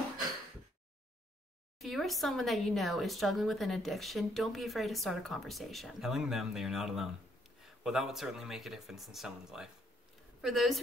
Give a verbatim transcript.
If you or someone that you know is struggling with an addiction, don't be afraid to start a conversation. Telling them they are not alone. Well, that would certainly make a difference in someone's life. For those who